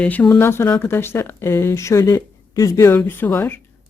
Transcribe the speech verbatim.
Şimdi bundan sonra arkadaşlar şöyle düz bir örgüsü var.